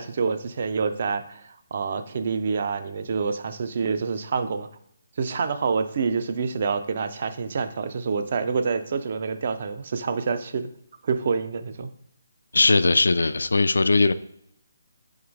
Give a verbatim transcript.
其实我之前也有在呃 K T V 啊里面，就是我尝试去就是唱过嘛。就是唱的话，我自己就是必须得要给它强行降调，就是我在如果在周杰伦那个调上面，我是唱不下去的，会破音的那种。是的，是的，所以说周杰伦